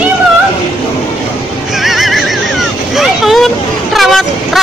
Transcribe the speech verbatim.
Rawat, rawat.